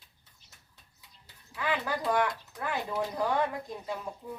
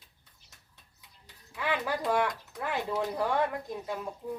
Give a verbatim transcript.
อ่านมาถั่วไล่โดนเถอะมากินตำบักหุ่ง